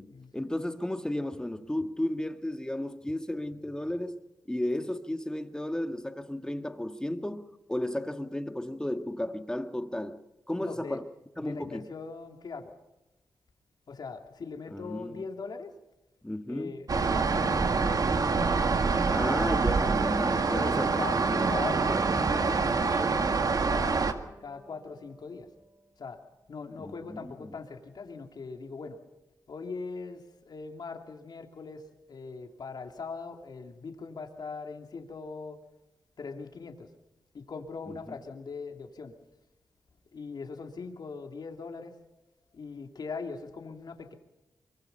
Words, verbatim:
Entonces, ¿cómo sería más o menos? Tú, tú inviertes, digamos, quince, veinte dólares y de esos quince, veinte dólares le sacas un treinta por ciento o le sacas un treinta por ciento de tu capital total. ¿Cómo no, es esa parte? De, de la inversión que hago. O sea, si le meto uh-huh. diez dólares, uh-huh. eh... cada cuatro o cinco días. O sea, no, no juego tampoco tan cerquita, sino que digo, bueno, hoy es eh, martes, miércoles, eh, para el sábado el Bitcoin va a estar en ciento tres mil quinientos y compro una fracción de, de opción. Y eso son cinco o diez dólares y queda ahí, eso es como una pequeña